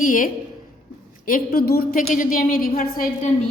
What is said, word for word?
গিয়ে একটু দূর থেকে যদি আমি রিভার সাইডটা নিই,